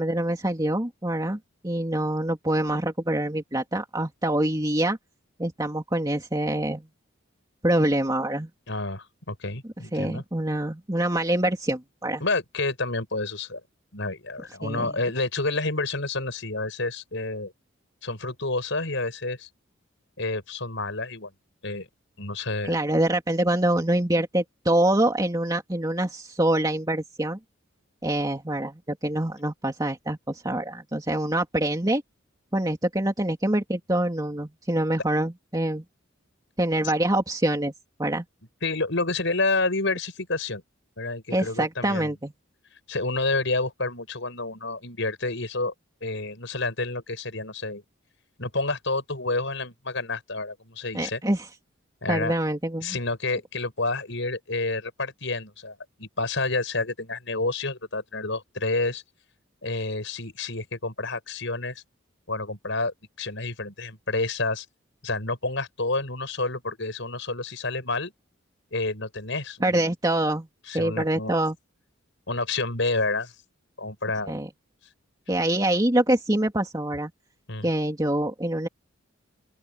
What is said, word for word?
no me salió, ¿verdad? Y no, no pude más recuperar mi plata. Hasta hoy día estamos con ese problema, ¿verdad? Ah, ok, Sí, entiendo. una, una mala inversión, ¿verdad? Bueno, que también puede suceder en la vida, ¿verdad? Uno, Sí, eh, de hecho que las inversiones son así, a veces eh, son fructuosas y a veces eh, son malas y bueno, eh, uno se... claro, de repente cuando uno invierte todo en una, en una sola inversión, es, ¿verdad? Lo que nos, nos pasa a estas cosas, ¿verdad? Entonces uno aprende con esto que no tenés que invertir todo en uno, sino mejor eh, tener varias opciones, ¿verdad? Sí, lo, lo que sería la diversificación, ¿verdad? Y que creo que también Exactamente. se- uno debería buscar mucho cuando uno invierte y eso eh, no solamente en lo que sería, no sé, no pongas todos tus huevos en la misma canasta, ¿verdad? Como se Eh, dice, es ¿verdad? exactamente. Sino que, que lo puedas ir eh, repartiendo, o sea, y pasa ya sea que tengas negocios, trata de tener dos, tres, eh, si, si es que compras acciones, bueno, comprar acciones de diferentes empresas, o sea, no pongas todo en uno solo, porque eso uno solo si sale mal, eh, no tenés un, Perdés todo, sí, sí, una, perdés como todo. una opción B, ¿verdad? Como para... Sí. Que ahí, ahí lo que sí me pasó ahora, mm, que yo en una